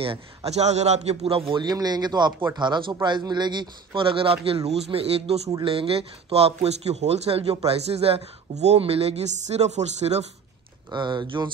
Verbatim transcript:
है। अच्छा, अगर आप ये पूरा वॉल्यूम लेंगे तो आपको अठारह सौ प्राइस मिलेगी, और अगर आप ये लूज़ में एक दो सूट लेंगे तो आपको इसकी होलसेल जो प्राइसेस है वो मिलेगी सिर्फ और सिर्फ जो